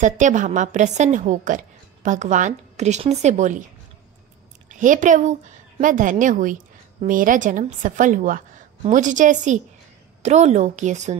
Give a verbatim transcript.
सत्यभामा प्रसन्न होकर भगवान कृष्ण से बोली, हे प्रभु, मैं धन्य हुई, मेरा जन्म सफल हुआ। मुझ जैसी त्रिलोकीय सुंदरी